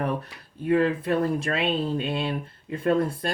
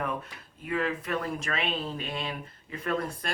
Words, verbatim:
know, you're feeling drained and you're feeling sensitive.